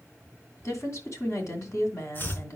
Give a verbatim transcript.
Difference between identity of man and